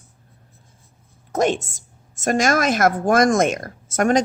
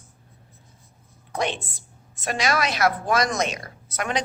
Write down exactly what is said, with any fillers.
glaze. So now I have one layer. So I'm going to